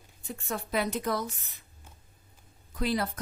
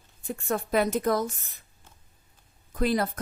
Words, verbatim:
Six of Pentacles, Queen of